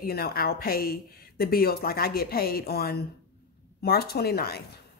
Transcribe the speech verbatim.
you know, I'll pay the bills. Like I get paid on March twenty-ninth.